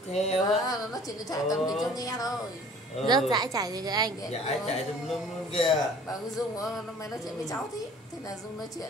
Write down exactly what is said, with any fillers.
Theo á. Nó chỉ nó chạy tầm thì cho nghe thôi. Ừ. Rớt dãi chảy gì kìa anh. Dãi chảy tùm lum luôn kìa. Bà cứ Dung nó mày nói chuyện với cháu thế. Thế là Dung nói chuyện.